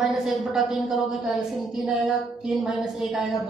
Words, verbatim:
minus एक बटा तीन करोगे तो एलसीएम तीन आएगा, तीन माइनस एक आएगा